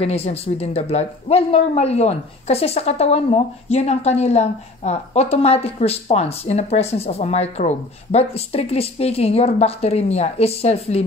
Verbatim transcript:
organisms within the blood, well, normal yon. Kasi sa katawan mo, yun ang kanilang uh, automatic response in the presence of a microbe. But strictly speaking, your bacteremia is self-limited.